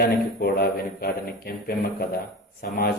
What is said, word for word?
దానికి కూడా వెనుకాడని కెంపెమ్మ కథ సమాజ